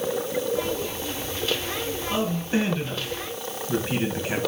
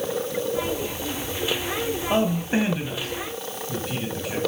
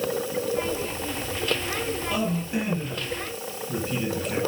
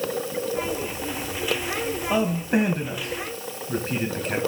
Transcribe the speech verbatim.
Abandon us, repeated the captain.